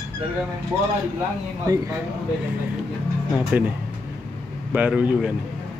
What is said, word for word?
Dari main bola dibilangin, waktu udah jam juga. Apa nih? Baru juga nih.